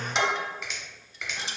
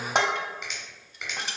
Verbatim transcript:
(no speech)